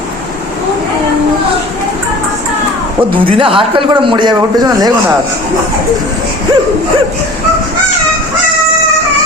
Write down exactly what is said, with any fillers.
ও দুদিনে heart fail করে মরে যাবে, ওর পেছনে লেগো না।